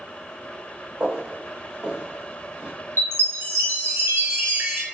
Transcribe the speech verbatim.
(no speech)